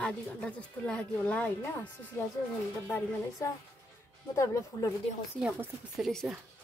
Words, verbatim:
आधी घन्टा जस्तो लाग्यो होला हैन। सुशीला चाहिँ यहाँनिर बारीमा नै छ। म तपाईलाई फुलहरु देखाउँछु यहाँ कस्तो कस्तो रहेछ।